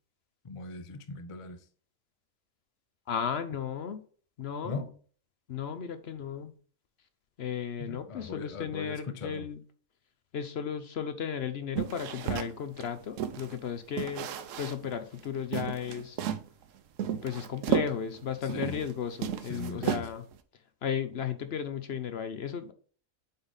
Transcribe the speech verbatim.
como dieciocho mil dólares. Ah, no, no, ¿No? no, mira que no. Eh, Yo, no, ah, pues voy, solo es ah, voy a tener escucharlo. el, es solo, solo tener el dinero para comprar el contrato. Lo que pasa es que, pues, operar futuros ya es, pues, es complejo, es Sí, bastante riesgoso. sí, es Es, muy o riesgoso. sea, hay, la gente pierde mucho dinero ahí. Eso,